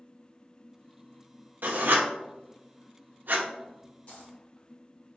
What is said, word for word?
(no speech)